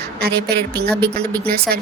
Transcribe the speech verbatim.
நிறைய பேர் இருப்பீங்க. பிக் வந்து பிகினர்ஸாக